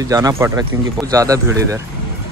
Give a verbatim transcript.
जाना पड़ रहा है क्योंकि बहुत ज़्यादा भीड़ इधर।